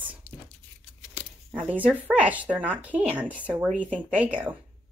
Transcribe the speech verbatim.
Now these are fresh, they're not canned, so where do you think they go?